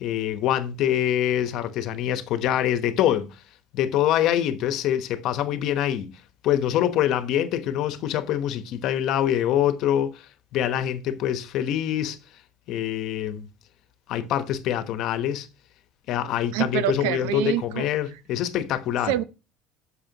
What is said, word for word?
eh, guantes, artesanías, collares, de todo, de todo hay ahí, entonces se, se pasa muy bien ahí, pues no solo por el ambiente, que uno escucha pues musiquita de un lado y de otro, ve a la gente pues feliz, eh, hay partes peatonales, eh, hay Ay, también pero pues son qué muy donde rico. comer, es espectacular. Se-